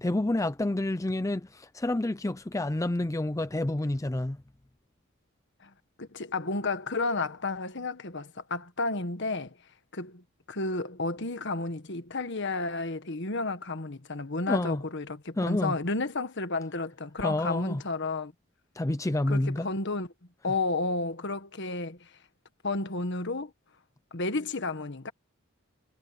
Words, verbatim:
대부분의 악당들 중에는 사람들 기억 속에 안 남는 경우가 대부분이잖아. 그치. 아, 뭔가 그런 악당을 생각해 봤어. 악당인데, 그, 그, 어디 가문이지? 이탈리아의 되게 유명한 가문 있잖아. 어, 문화적으로 이렇게 어, 번성, 어, 르네상스를 만들었던 어, 그런 어. 가문처럼 다비치 그렇게 가문인가? 번 돈, 어, 어, 그렇게 번 돈으로 메디치 가문인가?